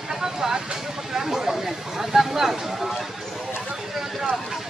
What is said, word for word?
Dapat ba? Matang lang.